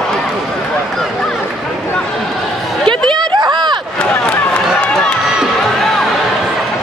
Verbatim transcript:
Get the underhook!